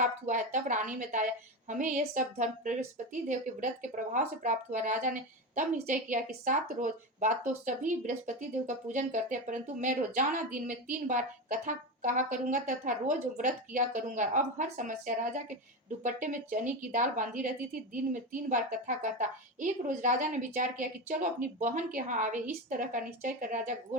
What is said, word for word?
प्राप्त हुआ है। तब रानी ने बताया, हमें ये सब धन बृहस्पति देव के व्रत के प्रभाव से प्राप्त हुआ। राजा ने तब निश्चय किया कि सात रोज बाद तो सभी बृहस्पति देव का पूजन करते हैं, परंतु मैं रोजाना दिन में तीन बार कथा कहा करूंगा तथा रोज व्रत किया करूंगा। अब हर समस्या राजा के दुपट्टे में चने की दाल बांधी रहती थी। दिन में तीन बार कथा कहता। एक रोज राजा ने विचार किया कि चलो अपनी बहन के यहाँ आवे। इस तरह का निश्चय कर राजा घोर